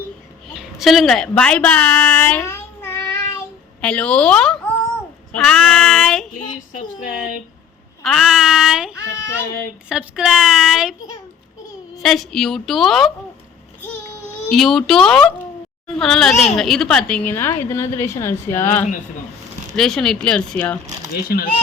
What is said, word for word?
சொல்லுங்க bye bye. Hello hi please subscribe hi subscribe சஸ் YouTube YouTube பண்ணல. அதுங்க இது பாத்தீங்கன்னா இது என்னது ரேஷன் அரிசியா? ரேஷன் இட்லி அரிசியா? ரேஷன் அரிசி.